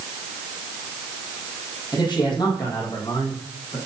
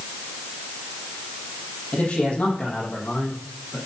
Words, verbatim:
And if she has not gone out of her mind,